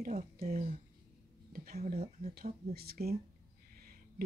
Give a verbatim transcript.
of the the powder on the top of the skin.